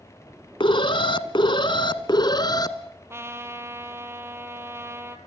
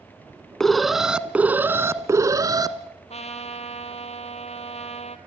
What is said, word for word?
(no speech)